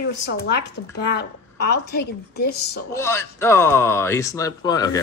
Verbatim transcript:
You select the battle. I'll take this select. What? Oh, he sniped one? Okay.